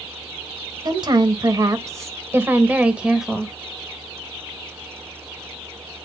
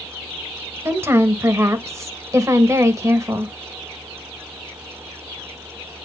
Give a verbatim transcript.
In time, perhaps, if I'm very careful.